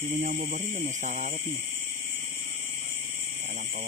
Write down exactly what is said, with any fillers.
Hindi mo nga babaril, may sakarat mo. Alam pa